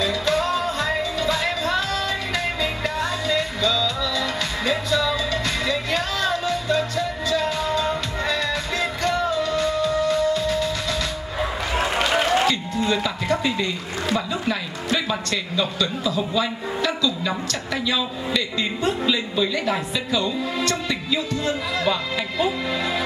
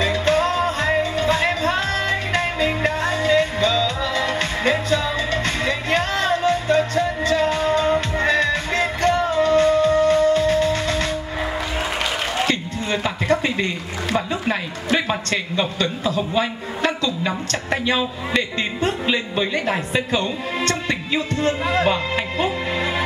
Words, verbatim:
có hay và em hãy nay mình đã nên bờ, nên trong ngày nhớ luôn còn trân trọng em biết không. Kính thưa toàn thể các bề bề, và lúc này đôi bạn trẻ Ngọc Tuấn và Hồng Oanh đang cùng nắm chặt tay nhau để tiến bước lên với lễ đài sân khấu trong tình yêu thương và hạnh phúc.